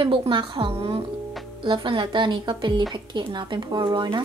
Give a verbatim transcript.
เป็นบุ๊กมาของ Love and Letter นี้ก็เป็นรีแพ็กเกจเนาะเป็น Polaroid นะ